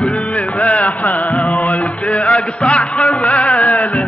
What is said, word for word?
بالذا حاولت اقصع حباله